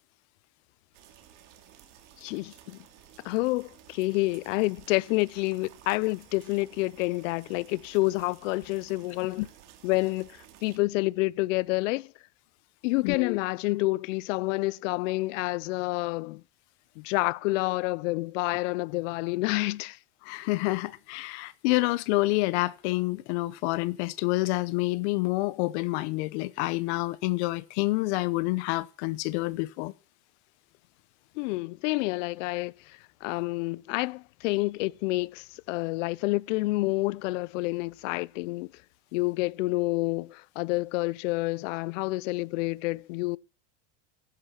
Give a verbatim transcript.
Okay, I definitely, will- I will definitely attend that. Like, it shows how cultures evolve when people celebrate together. Like, you can imagine totally someone is coming as a Dracula or a vampire on a Diwali night. You know, slowly adapting, you know, foreign festivals has made me more open minded. Like, I now enjoy things I wouldn't have considered before. Hmm, same here. Like I, um, I think it makes uh, life a little more colorful and exciting. You get to know other cultures and how they celebrate it. You